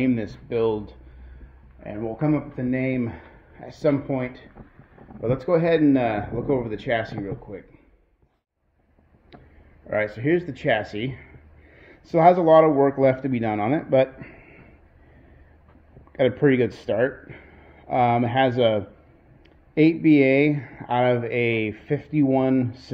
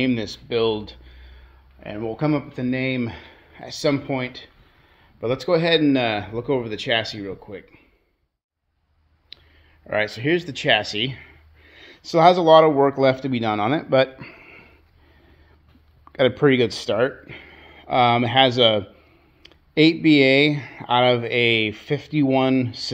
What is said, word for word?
name this build, and we'll come up with a name at some point, but let's go ahead and uh, look over the chassis real quick. Alright, so here's the chassis. Still has a lot of work left to be done on it, but got a pretty good start. Um, it has a eight B A out of a fifty-one